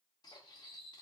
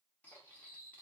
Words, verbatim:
(no speech)